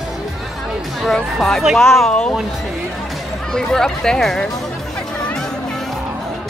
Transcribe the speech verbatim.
Row five. Like wow. Row twenty. We were up there.